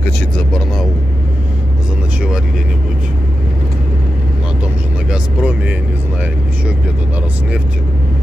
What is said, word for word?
Качать за Барнаул, заночевать где-нибудь на том же, на Газпроме, я не знаю, еще где-то на Роснефти.